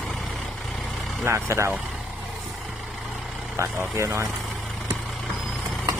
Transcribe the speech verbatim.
รากสะเดาตัดออกเยอะน้อย